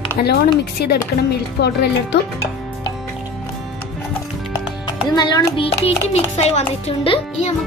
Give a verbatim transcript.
നല്ലോണം മിക്സ് ചെയ്തെടുക്കണം. Milk powder എല്ലായിടത്തും ഇത് നല്ലോണം ബീറ്റ് ചെയ്തിട്ട് മിക്സ് ആയി വന്നിട്ടുണ്ട്. ഇനി നമുക്ക്